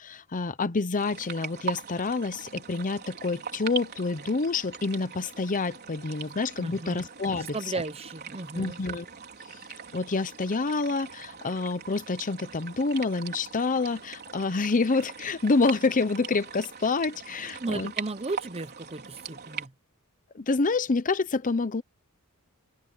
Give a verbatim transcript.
А, обязательно, вот я старалась, э, принять такой теплый душ, вот именно постоять под ним, вот знаешь, как будто Мгм. расслабиться. Расслабляющий. Мгм. Мгм. Вот я стояла, а, просто о чем то там думала, мечтала, а, и вот думала, как я буду крепко спать. Но А, это помогло тебе в какой-то степени? ты знаешь, мне кажется, помогло.